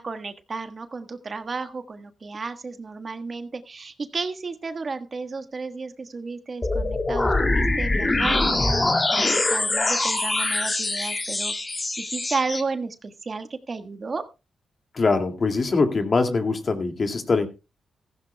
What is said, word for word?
conectar, ¿no? Con tu trabajo, con lo que haces normalmente. ¿Y qué hiciste durante esos tres días que estuviste desconectado? ¿Estuviste viajando? ¿Estuviste además de pensando nuevas ideas, pero hiciste algo en especial que te ayudó? Claro, pues hice lo que más me gusta a mí, que es estar en